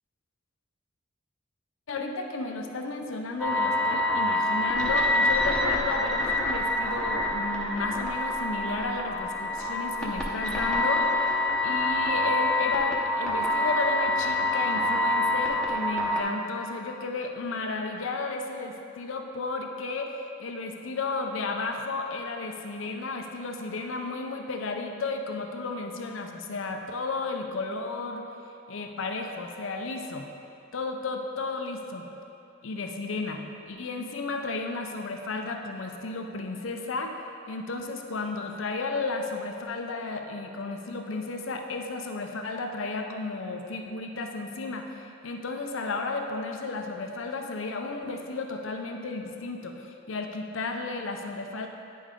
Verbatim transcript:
Ahorita que me lo estás mencionando y me lo estoy imaginando, yo recuerdo haber visto un vestido mm, más o menos similar a las descripciones que me estás dando y eh, era, el vestido era de una chica influencer que me encantó, o sea, yo quedé maravillada de ese vestido porque el vestido de abajo era de sirena, estilo sirena, muy muy pegadito y como tú lo mencionas, o sea, todo el color eh, parejo, o sea, liso, todo, todo, todo listo y de sirena. Y encima traía una sobrefalda como estilo princesa, entonces cuando traía la sobrefalda eh, con estilo princesa, esa sobrefalda traía como figuritas encima, entonces a la hora de ponerse la sobrefalda se veía un vestido totalmente distinto y al quitarle la sobrefalda